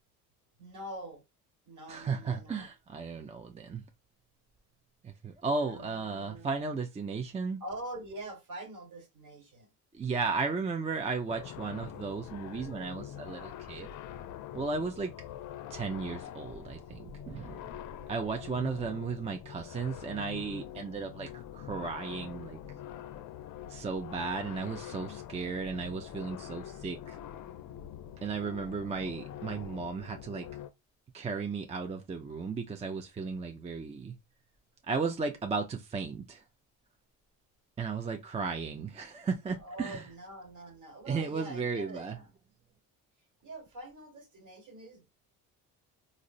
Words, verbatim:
No, no, no, no, no. I don't know then. If you... Oh, uh, Final Destination. Oh yeah, Final Destination. Yeah, I remember I watched one of those movies when I was a little kid. Well, I was like ten years old, I think. I watched one of them with my cousins, and I ended up like crying like so bad, and I was so scared, and I was feeling so sick. And I remember my my mom had to like carry me out of the room because I was feeling like very I was like about to faint, and I was like crying. Oh no, no, no. And Well, it was yeah, very yeah, bad. yeah. Final Destination is